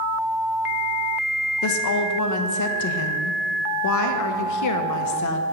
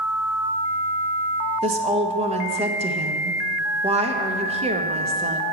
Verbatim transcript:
This old woman said to him, "Why are you here, my son?"